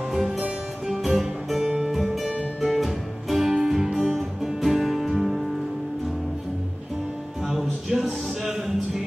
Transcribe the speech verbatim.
I was just seventeen.